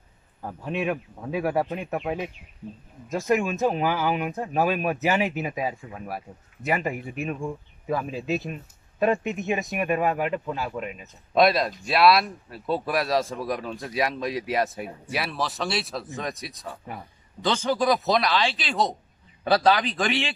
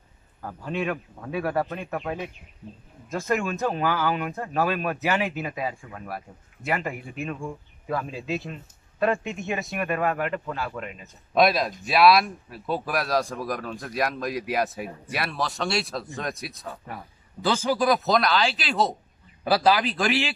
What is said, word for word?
भनेर भन्दै गर्दा पनि तपाईले जसरी हुन्छ उहाँ आउनुहुन्छ, नभए म ज्यानै दिन तयार छु भन्नुभएको छ। ज्यान त हिजो दिनुभयो, त्यो हामीले देख्यौँ, तर त्यतिखेर सिंहदरबारबाट फोन आएको रहेनछ। होइन, ज्यानको कुरा जसो गर्नुहुन्छ, ज्यान मैले दिएको छैन, ज्यान मसँगै छ, सुरक्षित छ। दोस्रो कुरो फोन आएकै हो र दाबी गरिएको